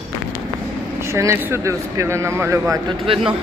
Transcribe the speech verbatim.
Ще не всюди встигли намалювати. Тут видно